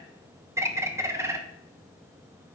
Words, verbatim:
(no speech)